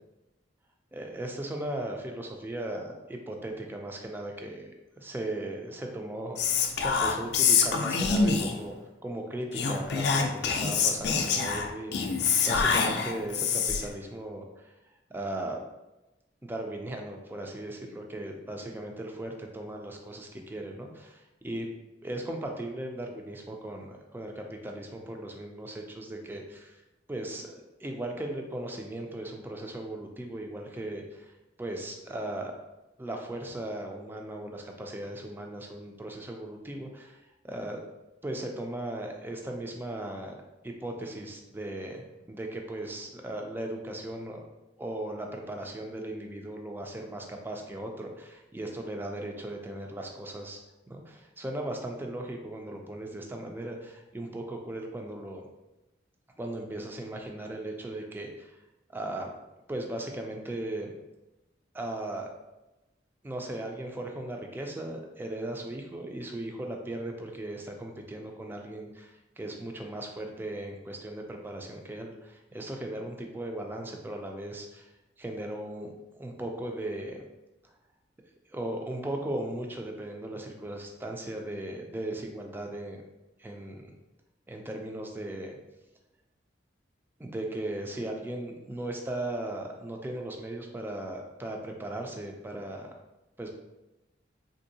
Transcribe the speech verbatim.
Eh, Esta es una filosofía hipotética más que nada que se, se tomó, se empezó a Stop utilizar más que nada screaming. como, como Your crítica hacia lo blood que estaba tastes pasando en better Perú y in básicamente ese silence. capitalismo ah, darwiniano, por así decirlo, que básicamente el fuerte toma las cosas que quiere, ¿no? Y es compatible el darwinismo con, con el capitalismo por los mismos hechos de que pues igual que el conocimiento es un proceso evolutivo, igual que pues ah, la fuerza humana o las capacidades humanas son un proceso evolutivo, ah, pues se toma esta misma hipótesis de, de que pues ah, la educación o o la preparación del individuo lo va a hacer más capaz que otro y esto le da derecho de tener las cosas, ¿no? Suena bastante lógico cuando lo pones de esta manera y un poco cruel cuando lo cuando empiezas a imaginar el hecho de que, ah, pues básicamente, ah, no sé, alguien forja una riqueza, hereda a su hijo y su hijo la pierde porque está compitiendo con alguien que es mucho más fuerte en cuestión de preparación que él. Esto genera un tipo de balance, pero a la vez generó un, un poco de, o un poco o mucho, dependiendo de la circunstancia, de, de desigualdad en, en, en términos de de que si alguien no está, no tiene los medios para, para prepararse, para, pues,